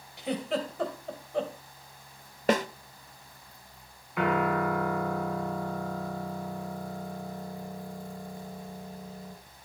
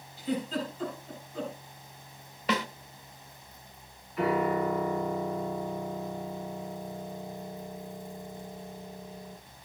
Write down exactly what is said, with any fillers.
(no speech)